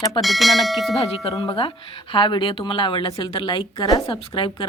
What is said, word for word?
त्या पद्धतीनं नक्कीच भाजी करून बघा. हा व्हिडिओ तुम्हाला आवडला असेल तर लाईक करा, सबस्क्राईब करा.